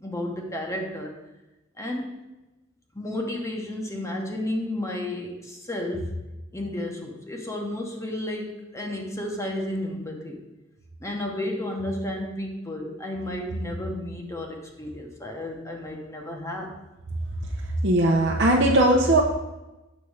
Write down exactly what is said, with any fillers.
about the character and motivations, imagining myself in their shoes. It's almost feel like an exercise in empathy and a way to understand people I might never meet or experience. I, I might never have. Yeah, and it also